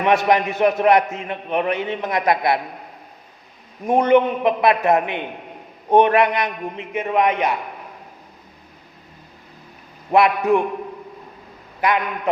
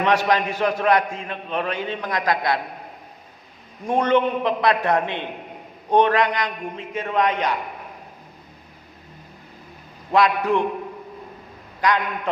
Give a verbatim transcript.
Mas Pandi Sosro Adinegoro ini mengatakan ngulung pepadane orang nganggo mikir wayah, waduk, kantor.